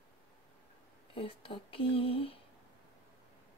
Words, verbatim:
Esta aquí.